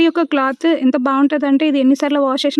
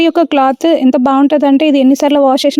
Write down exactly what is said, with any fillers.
ఈ యొక్క క్లాత్ ఎంత బాగుంటుంది అంటే ఇది ఎన్నిసార్లు వాష్ చేసినా